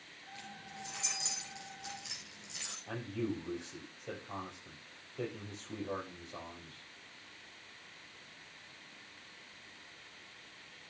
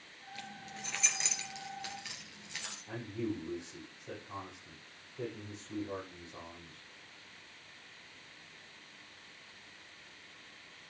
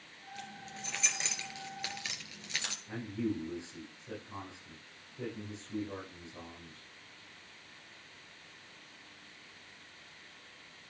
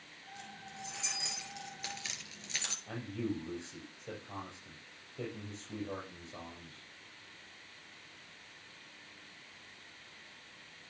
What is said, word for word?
"And you, Lucy," said Conniston, taking his sweetheart in his arms.